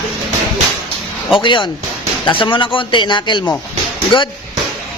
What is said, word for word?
Okay yun. Tasan mo ng konti, knuckle mo. Good.